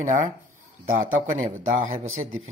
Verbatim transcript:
ना दा तब कने दा है बसे